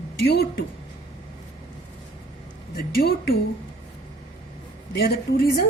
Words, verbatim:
due to. The due to, they are the two reasons.